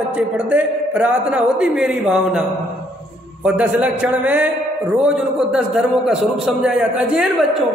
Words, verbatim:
बच्चे पढ़ते, प्रार्थना होती मेरी भावना। और दस लक्षण में रोज उनको दस धर्मों का स्वरूप समझाया जाता है जिन बच्चों